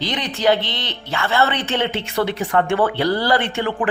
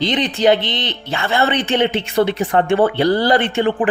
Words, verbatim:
ಈ ರೀತಿಯಾಗಿ ಯಾವ್ಯಾವ ರೀತಿಯಲ್ಲಿ ಟೀಕಿಸೋದಕ್ಕೆ ಸಾಧ್ಯವೋ ಎಲ್ಲ ರೀತಿಯಲ್ಲೂ ಕೂಡ